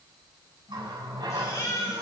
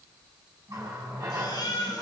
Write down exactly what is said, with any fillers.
(no speech)